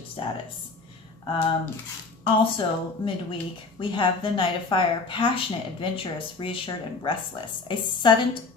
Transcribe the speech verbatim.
status. Um, also, midweek, we have the Knight of Fire, passionate, adventurous, reassured, and restless. A sudden